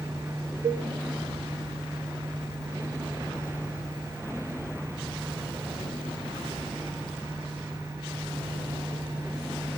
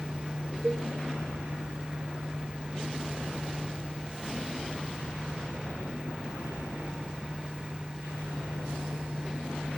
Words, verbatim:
(no speech)